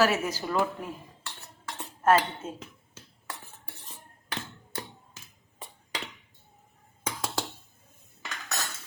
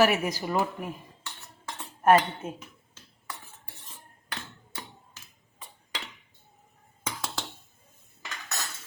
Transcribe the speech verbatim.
કરી દઈશું લોટની આ રીતે.